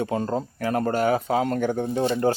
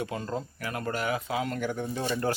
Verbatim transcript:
பண்ணுறோம். ஏன்னா நம்மளோட ஃபார்முங்கிறது வந்து ஒரு ரெண்டு வருஷம்